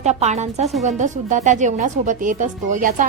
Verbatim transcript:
त्या पानांचा सुगंध सुद्धा त्या जेवणासोबत येत असतो. याचा